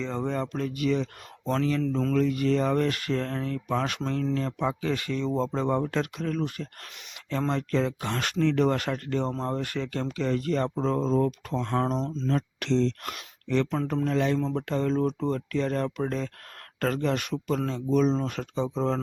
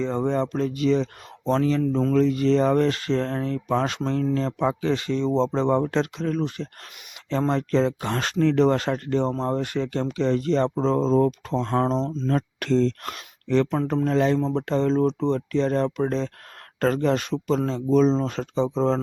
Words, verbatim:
હવે આપણે જે ઓનિયન ડુંગળી જે આવે છે એની પાંચ મહિને પાકે છે એવું આપણે વાવેતર કરેલું છે। એમાં અત્યારે ઘાસની દવા છાંટી દેવામાં આવે છે, કેમ કે હજી આપણો રોપ ઠોહાણો નથી। એ પણ તમને લાઈવમાં બતાવેલું હતું। અત્યારે આપણે ટરગા સુપર ને ગોલ્ડનો છંટકાવ કરવાનો